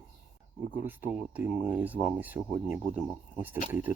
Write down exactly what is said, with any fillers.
Використовувати ми з вами сьогодні будемо ось такий